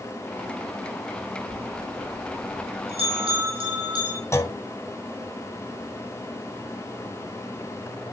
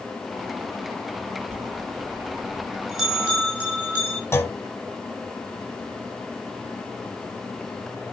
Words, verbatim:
(no speech)